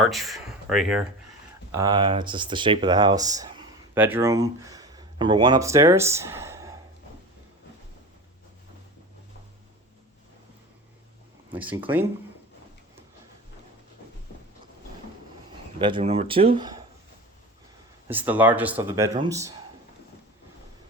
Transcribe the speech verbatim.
arch right here. Uh, it's just the shape of the house. Bedroom number one upstairs. Nice and clean. Bedroom number two. This is the largest of the bedrooms.